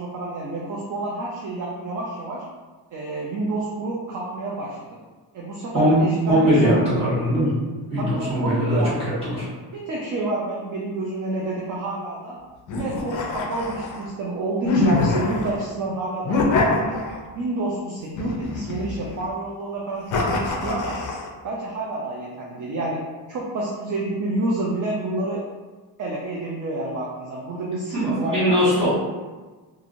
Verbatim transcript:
falan yani macOS'ta olan her şeyi yavaş yavaş e, Windows grup kapmaya başladı. E bu sefer on bir'de yaptılar bunu değil mi? Windows on bir'de daha çok yaptılar. Bir tek şey var ben, benim gözümde negatif hala da. macOS kapalı bir sistem olduğu için security açısından hala da Windows'un security kısmını işte firewall'lara falan çok istiyor. Bence hala da yeterli değil. Yani çok basit düzeyli bir user bile bunları ele edebiliyor yani baktığınız zaman. Burada bir sınıf var. Windows'ta